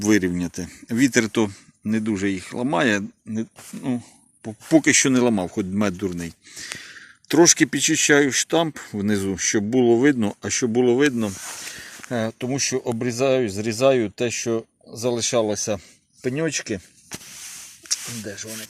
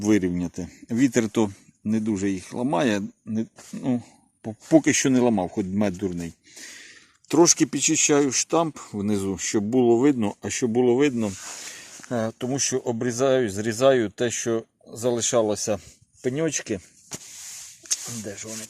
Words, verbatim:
вирівняти. Вітер то не дуже їх ламає, не, ну, поки що не ламав, хоч мед дурний. Трошки підчищаю штамп внизу, щоб було видно, а щоб було видно, тому що обрізаю, зрізаю те, що залишалося пеньочки. Де ж вони